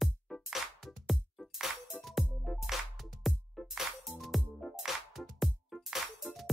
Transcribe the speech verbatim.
(no speech)